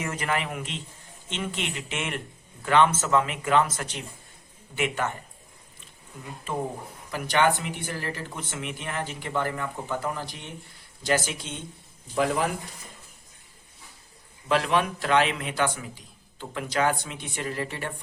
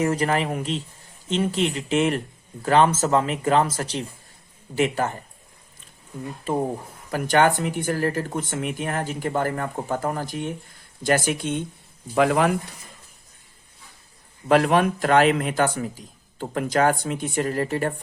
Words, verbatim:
योजनाएं होंगी, इनकी डिटेल ग्राम सभा में ग्राम सचिव देता है। तो पंचायत समिति से रिलेटेड कुछ समितियां हैं जिनके बारे में आपको पता होना चाहिए, जैसे कि बलवंत बलवंत राय मेहता समिति, तो पंचायत समिति से रिलेटेड है।